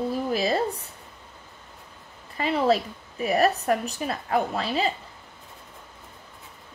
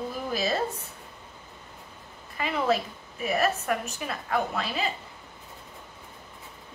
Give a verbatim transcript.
blue is kind of like this. I'm just going to outline it.